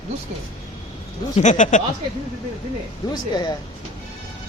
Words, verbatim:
దూసుకే దూసుకే దూసుకే తిని తిని తిని దూసుకే